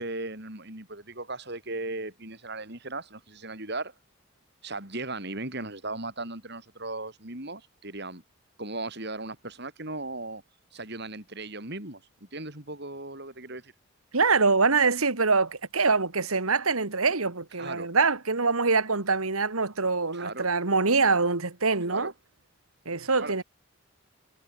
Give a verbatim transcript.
que en el, en el hipotético caso de que viniesen alienígenas y nos quisiesen ayudar, o sea, llegan y ven que nos estamos matando entre nosotros mismos, dirían, ¿cómo vamos a ayudar a unas personas que no se ayudan entre ellos mismos? ¿Entiendes un poco lo que te quiero decir? Claro, van a decir, pero ¿qué? Vamos, que se maten entre ellos, porque claro. La verdad, que no vamos a ir a contaminar nuestro, claro. nuestra armonía o donde estén, ¿no? Claro. Eso claro. tiene